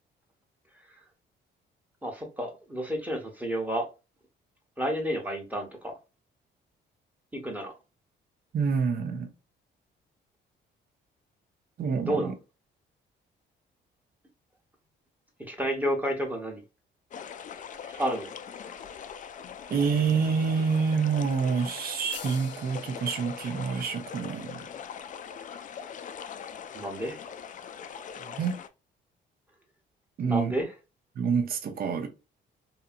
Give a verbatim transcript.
あ、そっか。どうせいちねん卒業が来年でいいのか、インターンとか。行くなら。うん。そうかな。どうなの？行きたい業界とか何あるの？ええまあ、銀行とか証券会社くらい。なんで？えうん、なんで？ロンツとかある。